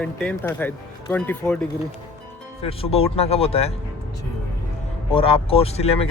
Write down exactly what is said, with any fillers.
Ten था शायद चौबीस डिग्री। फिर सुबह उठना कब होता है? और आपको ऑस्ट्रेलिया में